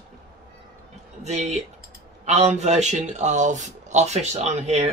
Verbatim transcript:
the ARM version of Office on here